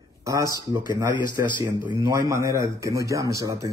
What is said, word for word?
Haz lo que nadie esté haciendo y no hay manera de que no llames la atención.